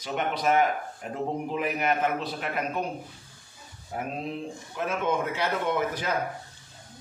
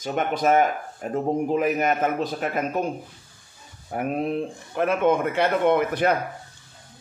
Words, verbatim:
Suka ko sa adobong gulay nga talbos sa kangkong. Ang ano ko, Ricardo ko, ito siya.